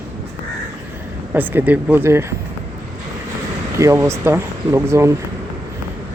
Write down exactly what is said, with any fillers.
আজকে দেখবো যে কি অবস্থা, লোকজন